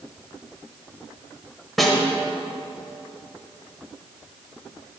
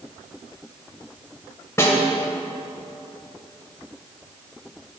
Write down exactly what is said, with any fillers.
(no speech)